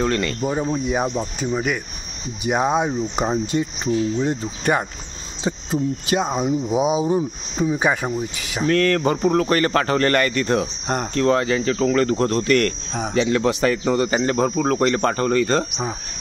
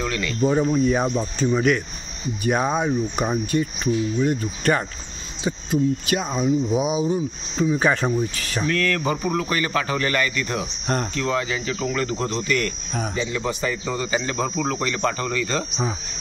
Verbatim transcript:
बरं, मग या बाबतीमध्ये ज्या लोकांचे टोंगळे दुखतात तर तुमच्या अनुभवावरून तुम्ही काय सांगू इच्छिता? मी भरपूर लोक इले पाठवलेले आहे तिथं, किंवा ज्यांचे टोंगळे दुखत होते, ज्यांना बसता येत नव्हतं त्यांना भरपूर लोक इले पाठवलं इथं.